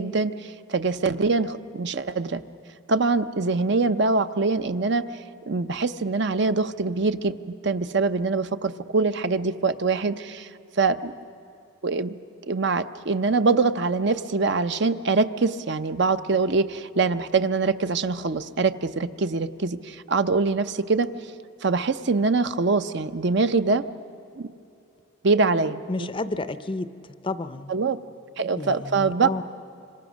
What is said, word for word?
جدًا، فجسديًا خ مش قادرة. طبعًا ذهنيًا بقى وعقليًا إن أنا باحس إن أنا عليّا ضغط كبير جدًا بسبب إن أنا بافكّر في كل الحاجات دي في وقت واحد، ف وآمم مع ك إن أنا باضغط على نفسي بقى علشان أركّز، يعني باقعد كده أقول إيه، لأ أنا محتاجة إن أنا أركّز عشان أخلّص، أركّز، ركّزي، ركّزي، أقعد أقول لنفسي كده، فباحس إن أنا خلاص يعني دماغي ده بيدعي عليّا. مش قادرة أكيد طبعًا. خلاص ح ف يعني فب آه.